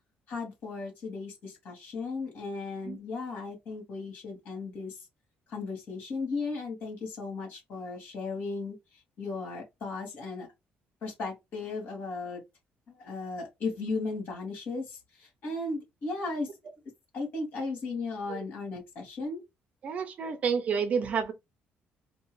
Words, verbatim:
had for today's discussion. And yeah, I think we should end this conversation here. And thank you so much for sharing your thoughts and perspective about uh, if human vanishes. And yeah, I, s- I think I've seen you on our next session. Yeah, sure. Thank you. I did have